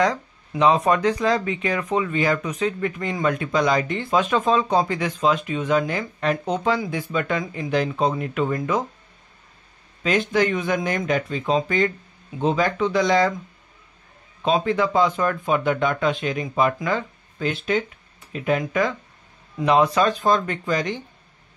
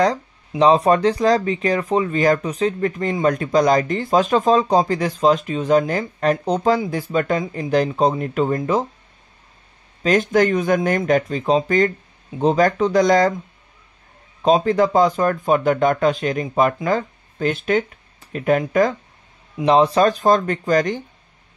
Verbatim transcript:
Now for this lab, be careful, we have to switch between multiple I Ds. First of all, copy this first username and open this button in the incognito window. Paste the username that we copied. Go back to the lab. Copy the password for the data sharing partner. Paste it. Hit enter. Now search for BigQuery.